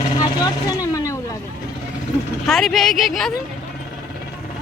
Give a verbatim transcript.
આ ચોટ છે ને મને એવું લાગે હારી ભેગી કેક નથી